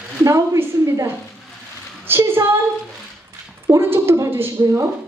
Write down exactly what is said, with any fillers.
나오고 있습니다. 시선 오른쪽도 봐주시고요.